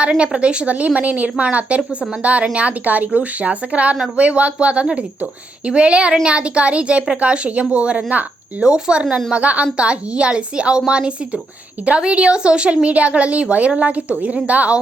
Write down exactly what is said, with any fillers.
ಅರಣ್ಯ ಪ್ರದೇಶದಲ್ಲಿ ಮನೆ ನಿರ್ಮಾಣ ತೆರವು ಸಂಬಂಧ ಅರಣ್ಯಾಧಿಕಾರಿಗಳು ಶಾಸಕರ ನಡುವೆ ವಾಗ್ವಾದ ನಡೆದಿತ್ತು. ಈ ವೇಳೆ ಅರಣ್ಯಾಧಿಕಾರಿ ಜಯಪ್ರಕಾಶ್ ಎಂಬುವವರನ್ನ ಲೋಫರ್ ನನ್ನ ಮಗ ಅಂತ ಹೀಯಾಳಿಸಿ ಅವಮಾನಿಸಿದ್ರು. ಇದರ ವಿಡಿಯೋ ಸೋಷಿಯಲ್ ಮೀಡಿಯಾಗಳಲ್ಲಿ ವೈರಲ್ ಆಗಿತ್ತು. ಇದರಿಂದ